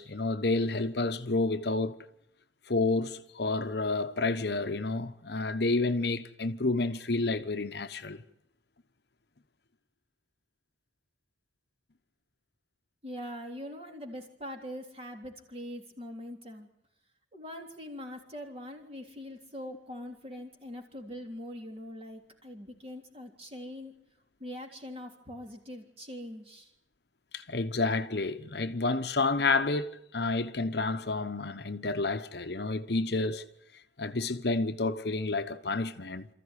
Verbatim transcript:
You know, they'll help us grow without force or uh, pressure. You know, uh, they even make improvements feel like very natural. Yeah, you know, and the best part is habits creates momentum. Once we master one, we feel so confident enough to build more, you know, like it becomes a chain reaction of positive change. Exactly. Like one strong habit, uh, it can transform an entire lifestyle. You know, it teaches uh, discipline without feeling like a punishment.